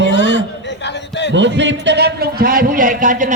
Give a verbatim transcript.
โบสิบนะครับลุงชายผู้ใหญ่กาญจนา